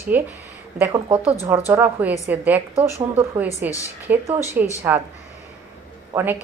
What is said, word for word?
দেখুন কত ঝরঝরা হয়েছে, দেখতেও সুন্দর হয়েছে, খেতেও সেই স্বাদ। অনেকে